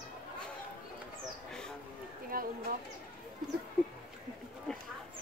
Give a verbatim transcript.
Tinggal umroh.